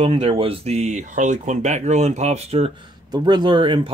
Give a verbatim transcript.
There was the Harley Quinn Batgirl Imposter, the Riddler Imposter.